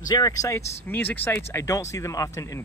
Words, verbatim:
Xeric sites, Mesic sites, I don't see them often in